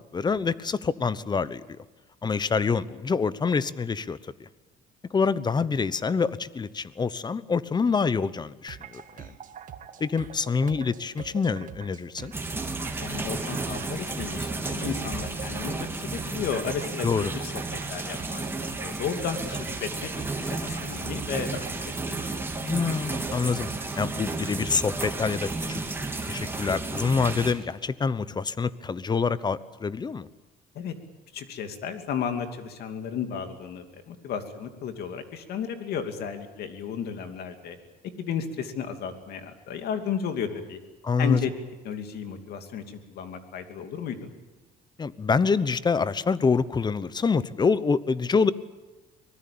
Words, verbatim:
fotoğrafları ve kısa toplantılarla yürüyor. Ama işler yoğun olunca ortam resmileşiyor tabii. Ek olarak daha bireysel ve açık iletişim olsam ortamın daha iyi olacağını düşünüyorum yani. Peki samimi iletişim için ne öne- önerirsin? Ortamın anları sessizlik insanlar konuştukça bekliyor. Arasında Doğru. kısa sohbetler yapmak. Doğrudan keşfetmek güvenlik ve Hımm, anladım. Ya, bu birebir sohbetler ya da küçük teşekkürler uzun vadede gerçekten motivasyonu kalıcı olarak arttırabiliyor mu? evet, küçük jestler zamanla çalışanların bağlılığını ve motivasyonunu kalıcı olarak güçlendirebiliyor. Özellikle yoğun dönemlerde ekibin stresini azaltmaya da yardımcı oluyor tabii. Sence Anladım. teknolojiyi motivasyon için kullanmak faydalı olur muydu? Ya, bence dijital araçlar doğru kullanılırsa motive ol o edici olabilir.